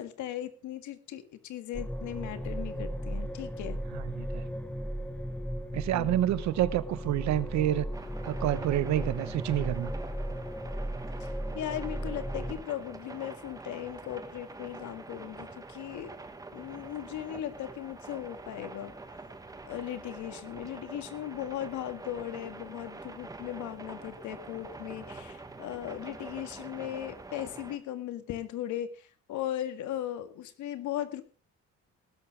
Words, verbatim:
चलता है, इतनी चीजें इतने मैटर नहीं करती हैं, ठीक है। हाँ ये तो है। वैसे आपने मतलब सोचा कि आपको फुल टाइम फिर कॉर्पोरेट में ही करना है, स्विच नहीं करना? यार मेरे को लगता है कि प्रोबेबली मैं फुल टाइम कॉर्पोरेट में ही काम करूँगी, क्योंकि मुझे नहीं लगता कि मुझसे हो पाएगा लिटिगेशन में। लिटिगेशन में बहुत भाग दौड़ है, बहुत धूप में भागना पड़ता है कोर्ट में। लिटिगेशन में पैसे भी कम मिलते हैं थोड़े, और अ, उसमें बहुत